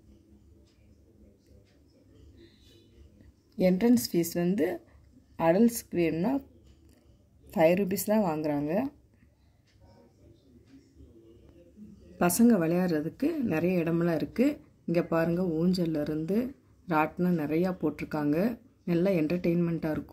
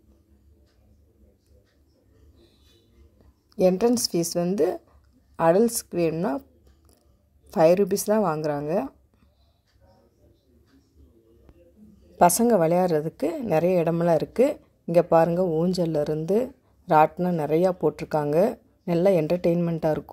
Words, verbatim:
Entrance fees வந்து அடல்ட்ஸ்க்கு வேணும்னா five rupees தான் வாங்குறாங்க. பசங்க விளையாடுறதுக்கு நிறைய இடமெல்லாம் இருக்குது. இங்கே பாருங்கள், ஊஞ்சல்லேருந்து ராட்டினம் நிறையா போட்டிருக்காங்க. நல்லா என்டர்டெயின்மெண்ட்டாக இருக்கும்.